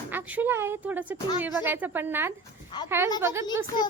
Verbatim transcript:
अक्षुला आहे थोडंसं टीव्ही बघायचं पण नाद ह्यावेळेस बघत बसते